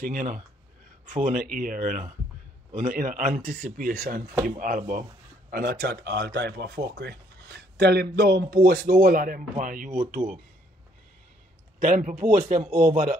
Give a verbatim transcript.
thing, you know, phone ear, you know, you know, in anticipation for him album, and I chat all type of fuckery. Tell him don't post the whole of them on YouTube. Tell him to post them over the